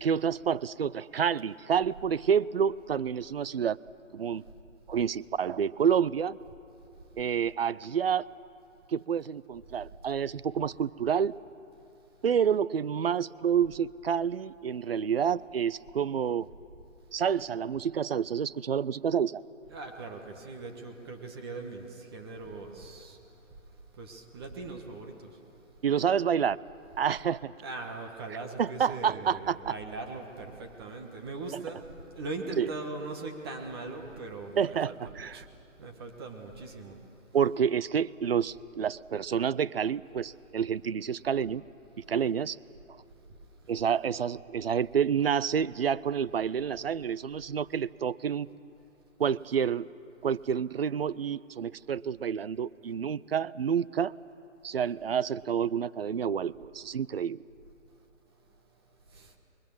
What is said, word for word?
¿Qué otras partes? ¿Qué otra? Cali. Cali, por ejemplo, también es una ciudad como principal de Colombia. Eh, allá, ¿qué puedes encontrar? Allá es un poco más cultural, pero lo que más produce Cali en realidad es como salsa, la música salsa. ¿Has escuchado la música salsa? Ah, claro que sí. De hecho, creo que sería de mis géneros, pues, latinos favoritos. ¿Y lo sabes bailar? Ah, ojalá supiese bailarlo perfectamente. Me gusta, lo he intentado, sí. No soy tan malo, pero me falta mucho, me falta muchísimo. Porque es que los, las personas de Cali, pues el gentilicio es caleño y caleñas, esa, esas, esa gente nace ya con el baile en la sangre. Eso no es sino que le toquen un, cualquier, cualquier ritmo y son expertos bailando y nunca, nunca se han acercado a alguna academia o algo. Eso es increíble.